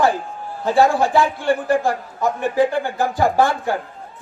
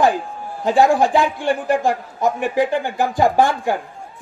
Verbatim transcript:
हजारों हजार किलोमीटर तक अपने पेटों में गमछा बांधकर